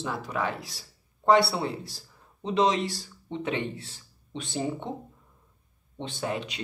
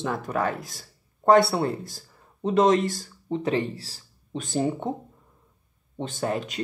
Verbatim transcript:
naturais. Quais são eles? O dois, o três, o cinco, o sete